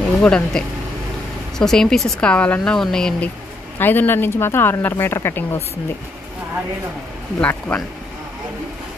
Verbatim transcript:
ఇవి కూడా అంతే. సో సేమ్ పీసెస్ కావాలన్నా ఉన్నాయండి. ఐదున్నర నుంచి మాత్రం ఆరున్నర మీటర్ కటింగ్ వస్తుంది. Black one